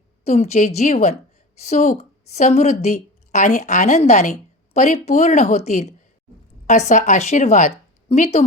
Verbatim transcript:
तुमचे जीवन सुख, समृद्धी आणि आनंदाने परिपूर्ण होतील असा आशीर्वाद मी तुम